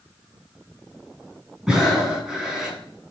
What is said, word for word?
(no speech)